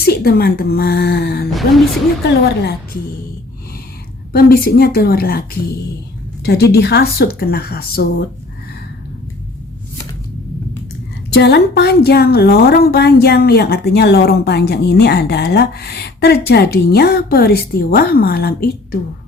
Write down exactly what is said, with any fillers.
Bisik teman-teman, pembisiknya keluar lagi, pembisiknya keluar lagi. Jadi dihasut, kena hasut. Jalan panjang, lorong panjang, yang artinya lorong panjang ini adalah terjadinya peristiwa malam itu.